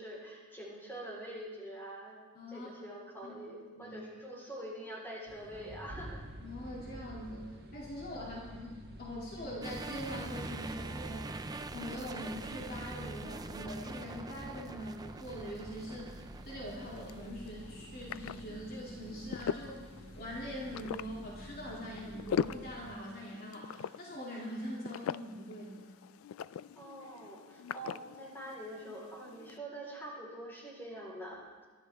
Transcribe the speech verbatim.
是停车的位置啊，这个需要考虑，或者是住宿一定要带车位啊。哦，这样子。哎，其实我还，哦，是我有在计划说，朋友们去巴黎的，我是感觉巴黎还蛮不错的，尤其是最近我看我同学去，就觉得这个城市啊，就玩的也很多，好吃的好像也很多，物价的话好像也还好，但是我感觉好像交通很贵。哦哦，在巴黎的时候，哦，你说的差不多是这样的。